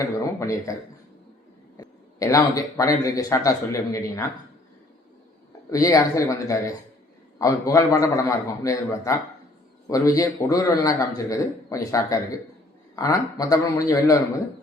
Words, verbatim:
ரெண்டு பேரும் பண்ணியிருக்காரு. எல்லாம் ஓகே. படம் எப்படி இருக்குது ஷார்ட்டாக சொல்லு அப்படின்னு கேட்டிங்கன்னா, விஜய் அரசியலுக்கு வந்துட்டார், அவர் புகழ் பாட்ட படமாக இருக்கும் அப்படின்னு எதிர்பார்த்தா ஒரு விஜய் கொடூர வெள்ளலாம் காமிச்சிருக்கிறது கொஞ்சம் ஷாக்காக இருக்குது. ஆனால் மொத்த படம் முடிஞ்சு வெளில வரும்போது